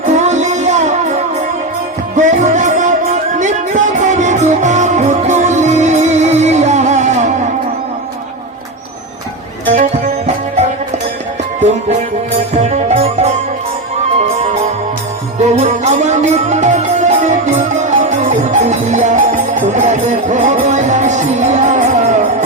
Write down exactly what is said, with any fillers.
তোমরা দেখো